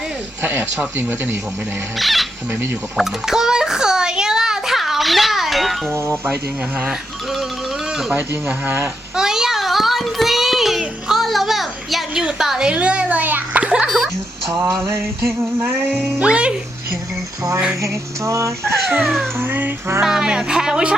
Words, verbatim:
ถ้าแอบชอบจริงแล้วจะหนีผมไปไหนฮะทำไมไม่อยู่กับผมก็ไม่เคยไงล่ะถามได้โอ้ไปจริงอะฮะจะไปจริงอะฮะโอ้ยอยากอ้อนสิอ้อนแล้วแบบอยากอยู่ต่อเรื่อยๆเลยอะพอเลยทิ้งไหมเพียงปล่อยให้ตัวฉันไปตายแบบแพ้ผู้ชาย